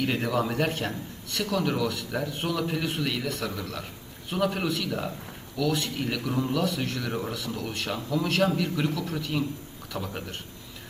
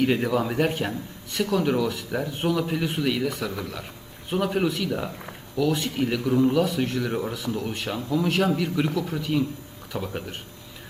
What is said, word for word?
ile devam ederken sekonder oositler zona pellucida ile sarılırlar. Zona pellucida oosit ile granulaz hücreleri arasında oluşan homojen bir glikoprotein tabakadır.